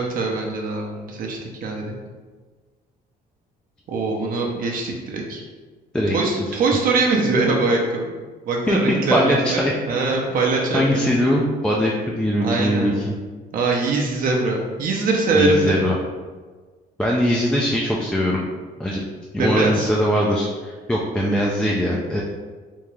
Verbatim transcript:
Tabii bence de abi. Bunu seçtik yani. Oo, bunu geçtik direkt. Toy, Direkt. Toy Story'ye benziyor ya bu ayakkabı. Baksana renkler. Palyaço. He, palyaço. Hangisiydi bu? Bud Acker yirmi iki yirmi Aynen. iki. Aa, Yeezy Zebra. Yeezy'leri Yeezy severim de. Zebra. Ben Yeezy'de şeyi çok seviyorum. Acı. Umarım Bembeyaz. sizde de vardır. Yok, bembeyaz değil ya. E,